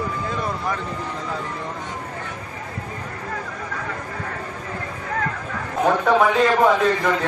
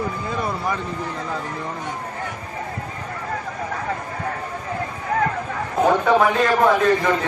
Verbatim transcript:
நேரம் ஒரு மாடு நிற்கிறது நல்லா அருமையான மொட்டை மல்லிகைப்பூ அள்ளி வச்சு